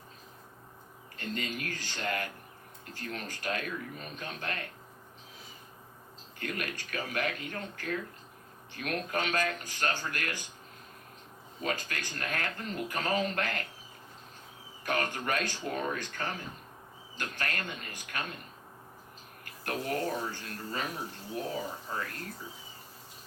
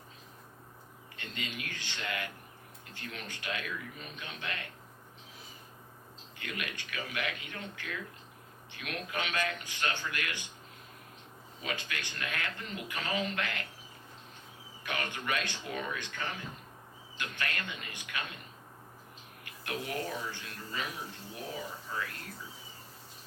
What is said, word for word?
And then you decide if you want to stay or you want to come back. He'll let you come back. He don't care. If you won't come back and suffer this, what's fixing to happen, well, come on back. Because the race war is coming. The famine is coming. The wars and the rumors of war are here.